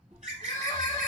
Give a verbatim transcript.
(no speech)